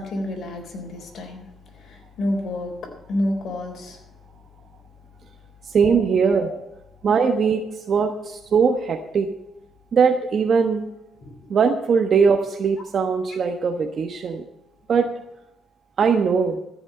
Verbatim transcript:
Nothing relaxing this time. No work, no calls. Same here. My weeks were so hectic that even one full day of sleep sounds like a vacation. But I know